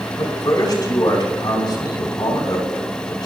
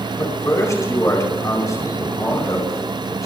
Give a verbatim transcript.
But first you are honest with your owner.